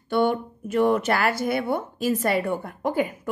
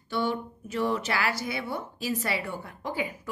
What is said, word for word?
तो जो चार्ज है वो इनसाइड होगा। ओके,